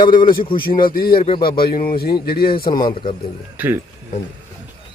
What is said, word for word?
ਆਪਦੇ ਵੱਲੋਂ ਅਸੀਂ ਖੁਸ਼ੀ ਨਾਲ ਤੀਹ ਹਜ਼ਾਰ ਰੁਪਏ ਬਾਬਾ ਜੀ ਨੂੰ ਅਸੀਂ ਜਿਹੜੀ ਇਹ ਸਨਮਾਨਿਤ ਕਰਦੇ ਹਾਂ ਜੀ। ਠੀਕ। ਹਾਂਜੀ।